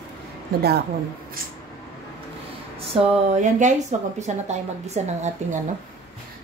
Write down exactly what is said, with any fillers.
na dahon. So, yan guys, mag-umpisa na tayo maggisa ng ating ano,